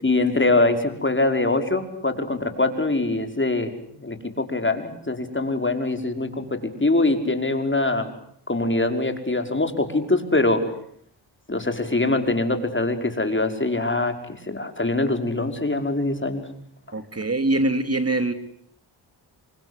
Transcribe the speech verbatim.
Y entre ahí se juega de ocho, cuatro contra cuatro y es de el equipo que gane. O sea, sí está muy bueno y eso es muy competitivo y tiene una comunidad muy activa. Somos poquitos, pero o sea, se sigue manteniendo a pesar de que salió hace ya, ¿qué será? Salió en el dos mil once, ya más de diez años. Ok, y en el, y en el,